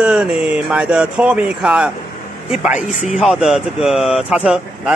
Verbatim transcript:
是你买的 Tommy 卡一百一十一号的这个叉车来。